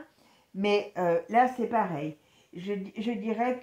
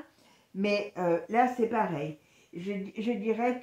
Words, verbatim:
Mais euh, là, c'est pareil. Je, je dirais